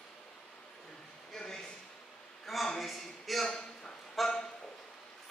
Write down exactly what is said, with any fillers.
Here, Macy. Come on, Macy. Heel. Up.